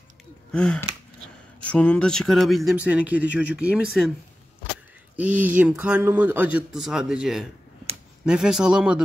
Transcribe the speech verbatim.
Sonunda çıkarabildim seni kedi çocuk. İyi misin? İyiyim. Karnımı acıttı sadece. Nefes alamadım.